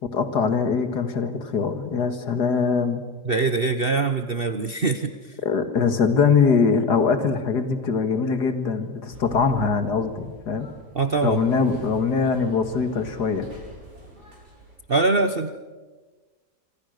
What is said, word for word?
وتقطع عليها ايه كام شريحة خيار، يا سلام. ده ايه ده ايه جاي اعمل دماغ دي؟ آه، صدقني اوقات الحاجات دي بتبقى جميلة جدا، بتستطعمها يعني قصدي، فاهم. اه رغم طبعا. انها رغم انها يعني بسيطة شوية. اه لا لا صدق.